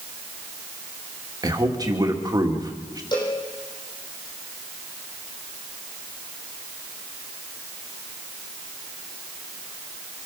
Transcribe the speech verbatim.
I hoped you would approve.